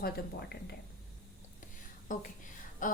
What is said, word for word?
बहुत इम्पॉर्टेंट है। Okay okay.